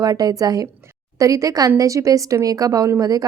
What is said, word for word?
वाटायचं आहे. तर इथे कांद्याची पेस्ट मी एका बाउलमध्ये